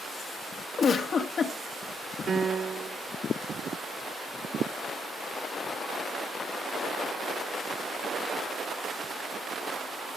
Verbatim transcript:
(no speech)